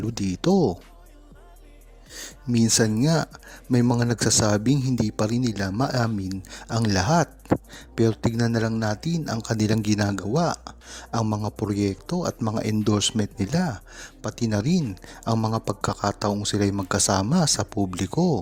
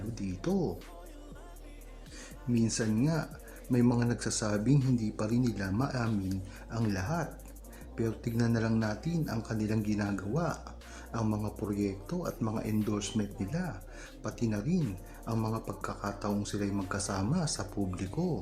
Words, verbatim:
dito. Minsan nga, may mga nagsasabing hindi pa rin nila maamin ang lahat. Pero tignan na lang natin ang kanilang ginagawa, ang mga proyekto at mga endorsement nila, pati na rin ang mga pagkakataong sila'y magkasama sa publiko.